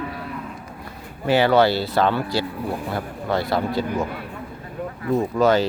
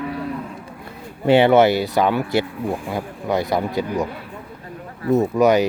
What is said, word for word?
แม่ร้อยสามเจ็ดบวกนะครับร้อยสามเจ็ดบวกลูกร้อย